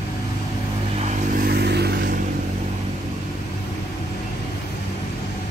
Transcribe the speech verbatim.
(no speech)